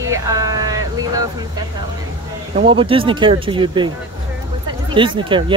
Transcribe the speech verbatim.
Uh, Lilo from The Fifth Element. And what would Disney character you'd be? What's that? Disney, Disney character? Yeah.